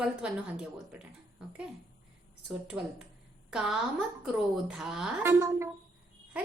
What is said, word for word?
Twelfth ಅನ್ನು ಹಾಗೆ ಓದ್ಬಿಡೋಣ. Okay, so twelfth ಕಾಮ ಕ್ರೋಧ